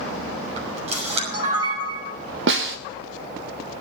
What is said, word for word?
(no speech)